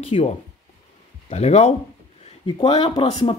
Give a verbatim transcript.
Aqui, ó. Tá legal? E qual é a próxima